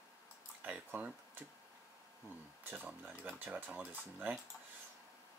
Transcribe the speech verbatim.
아이콘을 찍, 음, 죄송합니다. 이건 제가 잘못했습니다.